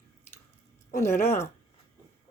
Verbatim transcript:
오늘은